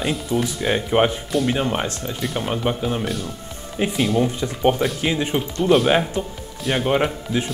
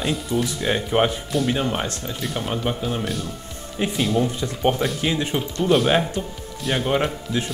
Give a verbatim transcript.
em todos, é, que eu acho que combina mais, vai ficar mais bacana mesmo. Enfim, vamos fechar essa porta aqui, deixou tudo aberto e agora deixa